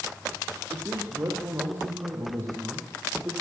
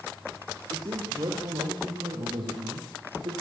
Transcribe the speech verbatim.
itu buat membangun lingkungan